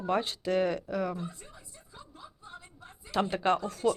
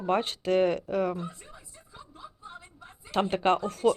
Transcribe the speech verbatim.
Бачите, ем, там така